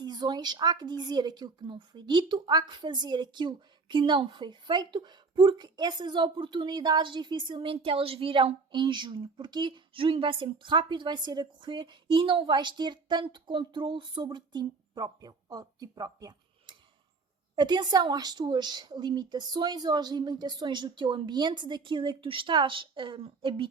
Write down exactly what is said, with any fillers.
decisões, há que dizer aquilo que não foi dito, há que fazer aquilo que não foi feito, porque essas oportunidades dificilmente elas virão em junho, porque junho vai ser muito rápido, vai ser a correr e não vais ter tanto controle sobre ti próprio ou ti própria. Atenção às tuas limitações ou às limitações do teu ambiente, daquilo a que tu estás um, habituado